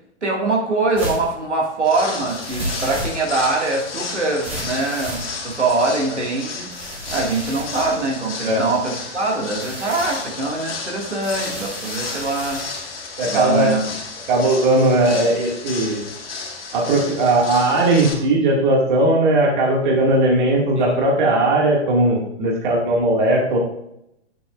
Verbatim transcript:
Tem alguma coisa, uma, uma forma que para quem é da área é super, né, a pessoa olha e entende, a gente não sabe, né, então você é. dá uma pesquisada, deve dizer, ah, isso aqui é um elemento interessante, dá pra fazer, sei lá. Você acaba, é, acaba usando é, esse, a, a, a área em si de atuação, né, acaba pegando elementos da própria área, como nesse caso uma molécula,